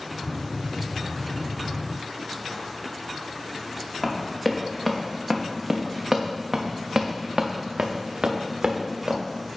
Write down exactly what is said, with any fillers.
(no speech)